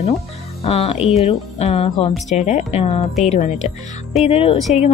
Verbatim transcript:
ഈ ഒരു ഹോം സ്റ്റേയുടെ പേര് വന്നിട്ട്. അപ്പോൾ ഇതൊരു ശരിക്കും